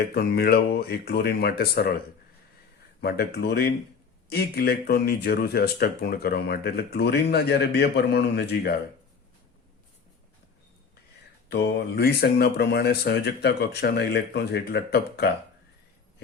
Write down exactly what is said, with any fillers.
Electron મેળવવો એ chlorine માટે સરળ છે, માટે ક્લોરીન એક ઇલેક્ટ્રોનની જરૂર છે અષ્ટક પૂર્ણ કરવા માટે. એટલે ક્લોરીનના જ્યારે બે પરમાણુ નજીક આવે તો લુઈસ સંજ્ઞા પ્રમાણે સંયોજકતા કક્ષાના ઇલેક્ટ્રોન છે એટલા ટપકા